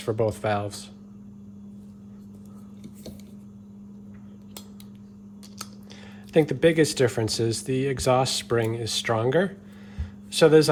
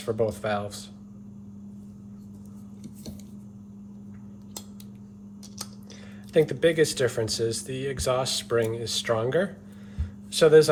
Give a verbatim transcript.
for both valves. I think the biggest difference is the exhaust spring is stronger. So there's